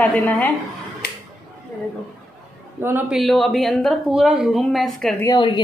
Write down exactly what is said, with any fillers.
देना है। दोनों पिल्लो अभी अंदर पूरा रूम मैस कर दिया और ये